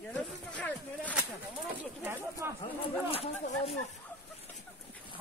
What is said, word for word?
Gelelim mi? Nereye kaçar?